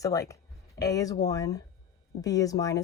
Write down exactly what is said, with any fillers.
So like A is one, B is minus